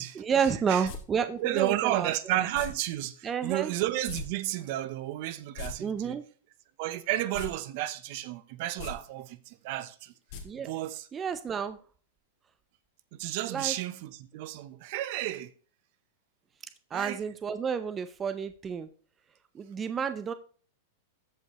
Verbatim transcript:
Yes, now we are we They couldn't will even tell not our understand parents. how it feels. You know, Uh-huh. it's always the victim that they will always look as if they. Mm-hmm. But if anybody was in that situation, the person will have fall victim. That's the truth. Yeah. But Yes, now. to just be Like, shameful to tell someone, hey, as in, like, it was not even a funny thing. The man did not.